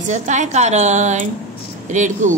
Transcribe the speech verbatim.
काय कारण? रेडकू